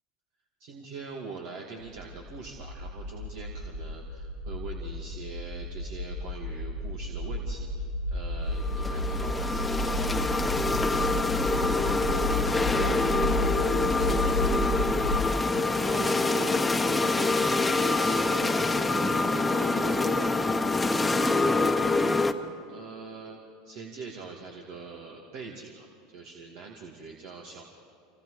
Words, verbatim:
今天我来跟你讲一个故事吧，然后中间可能会问你一些这些关于故事的问题，呃，你来帮我。呃，先介绍一下这个背景啊，就是男主角叫小